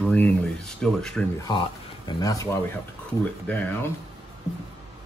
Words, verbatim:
extremely, still extremely hot, and that's why we have to cool it down.